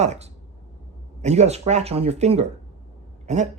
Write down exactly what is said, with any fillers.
And you got a scratch on your finger. And that